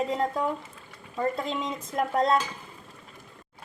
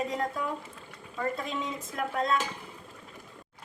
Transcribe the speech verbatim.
Pwede na to. Or three minutes lang pala.